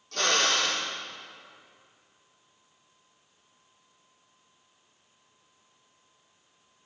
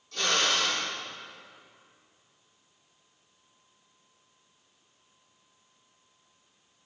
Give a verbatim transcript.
(no speech)